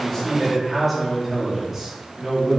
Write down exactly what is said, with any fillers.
We see that it has no intelligence, no will.